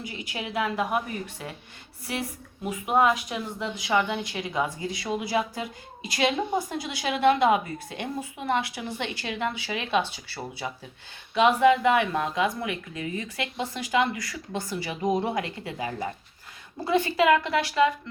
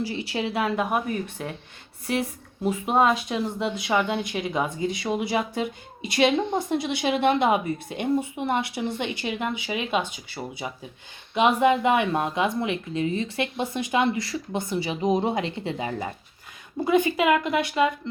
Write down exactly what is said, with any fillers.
içeriden daha büyükse siz musluğu açtığınızda dışarıdan içeri gaz girişi olacaktır. İçerinin basıncı dışarıdan daha büyükse en musluğunu açtığınızda içeriden dışarıya gaz çıkışı olacaktır. Gazlar daima gaz molekülleri yüksek basınçtan düşük basınca doğru hareket ederler. Bu grafikler arkadaşlar